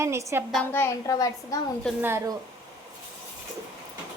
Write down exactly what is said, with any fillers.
నిశ్శబ్దంగా ఇంట్రోవర్ట్స్గా ఉంటున్నారు.